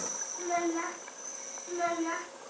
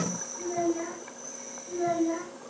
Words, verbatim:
Mama, mama.